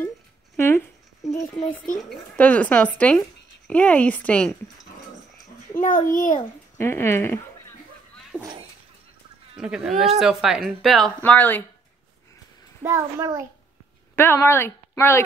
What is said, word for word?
Hmm? Does it smell stink? Does it smell stink? Yeah, you stink. No, you. Mm-mm. Look at them. They're still fighting. Belle, Marley. Belle, Marley. Belle, Marley. Marley.